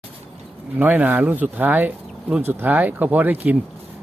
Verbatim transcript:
น้อยหนารุ่นสุดท้ายรุ่นสุดท้ายก็พอได้กิน